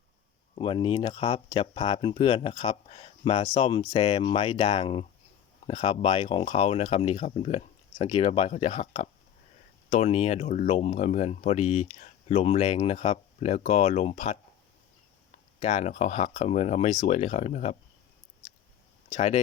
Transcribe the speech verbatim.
วันนี้นะครับจะพาเพื่อนๆนะครับมาซ่อมแซมไม้ด่างนะครับใบของเขานะครับนี่ครับเพื่อนๆสังเกตว่าใบเขาจะหักครับต้นนี้โดนลมครับเพื่อนพอดีลมแรงนะครับแล้วก็ลมพัดก้านของเขาหักครับเพื่อนเขาไม่สวยเลยครับนะครับใช้ได้